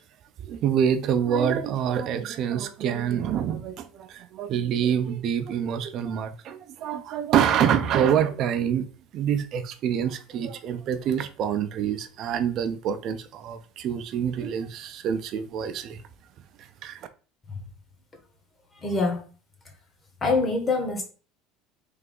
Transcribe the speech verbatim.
with word or actions can leave deep emotional marks. Over time, this experience teach empathy, boundaries, and the importance of choosing relationship wisely. Yeah, I made the mistake